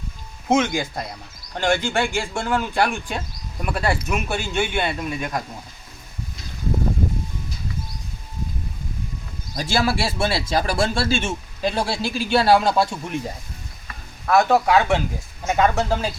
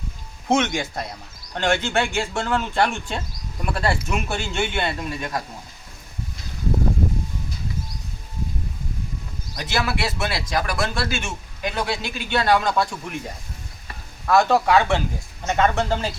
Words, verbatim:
ફૂલ gas થાય આમાં. અને હજી ભાઈ ગેસ બનવાનું ચાલુ જ છે. તમે કદાચ ઝૂમ કરીને જોઈ લો, અહીંયા તમને દેખાતું હોય. હજી આમાં ગેસ બને જ છે. આપણે બંધ કરી દીધું એટલો ગેસ નીકળી ગયો ને હમણાં પાછું ભૂલી જાય. આ તો કાર્બન ગેસ. અને કાર્બન તમને